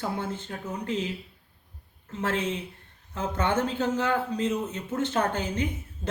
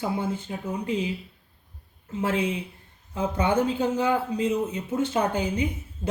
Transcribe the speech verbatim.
సంబంధించినటువంటి మరి ప్రాథమికంగా మీరు ఎప్పుడు స్టార్ట్ అయింది,